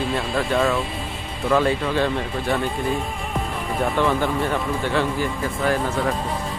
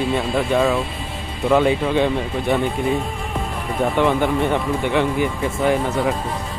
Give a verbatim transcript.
मैं अंदर जा रहा हूँ, थोड़ा लेट हो गया मेरे को जाने के लिए, तो जाता हूँ अंदर में। आप लोग देखेंगे कैसा है नज़ारा कुछ।